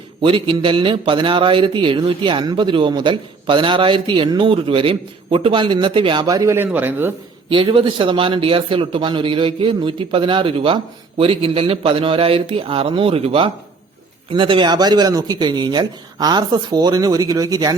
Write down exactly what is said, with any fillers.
ഒരു ക്വിന്റലിന് പതിനാറായിരത്തി എഴുന്നൂറ്റി അൻപത് രൂപ മുതൽ പതിനാറായിരത്തി എണ്ണൂറ് രൂപ വരെയും. ഒട്ടുപാലിന് ഇന്നത്തെ വ്യാപാരി വില എന്ന് പറയുന്നത് എഴുപത് ശതമാനം ഡി ആർ സി എൽ ഒട്ടുപാലിന് ഒരു കിലോയ്ക്ക് നൂറ്റി പതിനാറ് രൂപ, ഒരു ക്വിന്റലിന് പതിനോരായിരത്തി അറുന്നൂറ് രൂപ. ഇന്നത്തെ വ്യാപാരി വില നോക്കിക്കഴിഞ്ഞു കഴിഞ്ഞാൽ ആർ എസ് എസ് ഫോറിന് ഒരു കിലോയ്ക്ക്